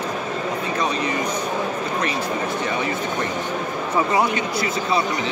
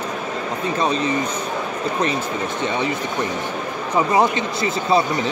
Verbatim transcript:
I think I'll use the queens for this. Yeah, I'll use the queens. So I'm going to ask you to choose a card in a minute.